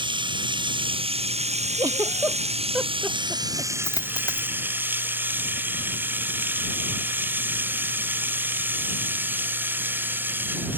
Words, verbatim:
(no speech)